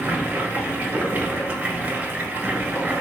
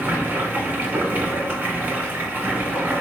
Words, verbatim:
(no speech)